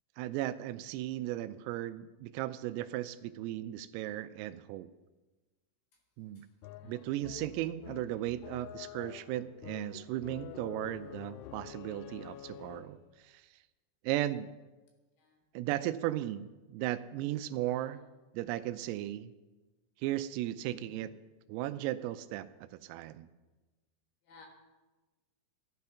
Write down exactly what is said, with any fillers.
Uh, that I'm seen, that I'm heard becomes the difference between despair and hope, b- between sinking under the weight of discouragement and swimming toward the possibility of tomorrow. And, and that's it for me. That means more that I can say. Here's to taking it one gentle step at a time.